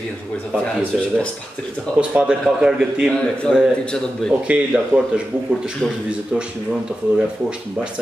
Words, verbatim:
Po s'pate pak argëtim dhe okej, dakord, është bukur të shkosh të vizitosh qytetin, të fotografosh, të mbash